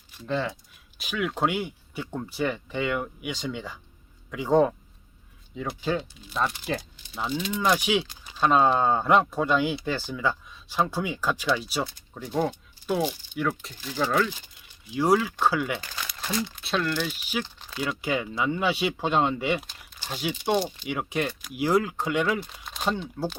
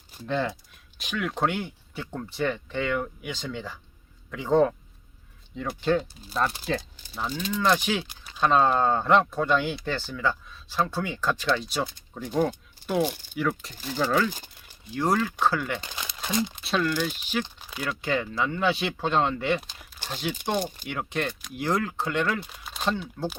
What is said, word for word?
네, 실리콘이 뒤꿈치에 되어 있습니다. 그리고 이렇게 낮게 낱낱이 하나하나 포장이 됐습니다. 상품이 가치가 있죠. 그리고 또 이렇게 이거를 열 켤레 한 켤레씩 이렇게 낱낱이 포장한데 다시 또 이렇게 열 켤레를 한 묶음